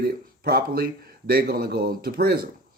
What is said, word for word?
properly, they're going to go to prison.